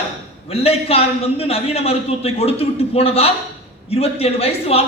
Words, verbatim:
வெள்ளைக்காரன் வந்து நவீன மருத்துவத்தை கொடுத்து விட்டு போனதால் இருபத்தி ஏழு வயசு